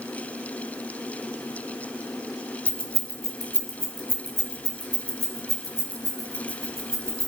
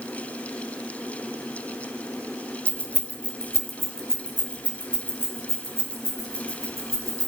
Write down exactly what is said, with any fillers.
(no speech)